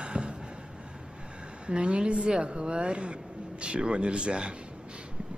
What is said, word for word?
Но нельзя, говорю. Чего нельзя?